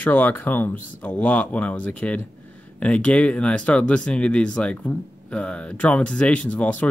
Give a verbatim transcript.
Sherlock Holmes a lot when I was a kid, and it gave, and I started listening to these like uh, dramatizations of all sorts.